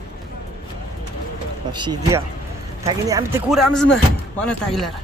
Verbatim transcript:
Yaxshi ideya. Tagini ham bitta ko'ramizmi? Mana taglar.